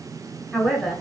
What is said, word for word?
However,